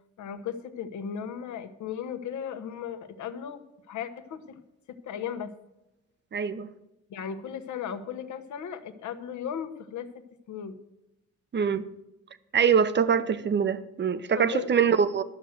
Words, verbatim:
عن قصة إن إن هُم اتنين وكده، هُم اتقابلوا في حياتهم ست ست أيام بس. أيوه. يعني كل سنة أو كل كام سنة اتقابلوا يوم في خلال ست سنين. إمم. أيوه افتكرت الفيلم ده، إمم، افتكرت شُفت منّه